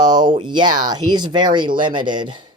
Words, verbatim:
Oh, yeah, he's very limited.